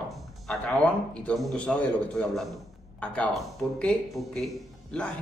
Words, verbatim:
acaban y todo el mundo sabe de lo que estoy hablando. Acaban. ¿Por qué? Porque la gente